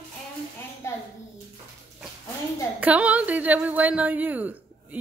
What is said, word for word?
M and the Come on, D J, we waiting on you.